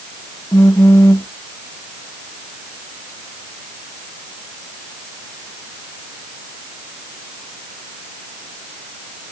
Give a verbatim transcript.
(no speech)